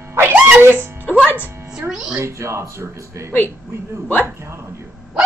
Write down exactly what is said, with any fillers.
Are you serious? What? Three? Great job, Circus Baby. Wait, we knew what? We could count on you.